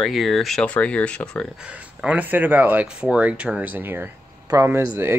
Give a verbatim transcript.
right here, shelf right here, shelf right here. I want to fit about like four egg turners in here. Problem is the egg